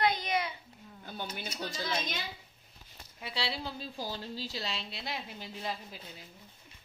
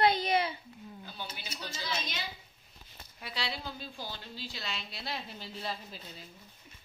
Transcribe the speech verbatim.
आई है मम्मी ने खुद चलाई है। कह रही मम्मी फोन नहीं चलाएंगे ना, ऐसे मेहंदी ला के बैठे रहेंगे।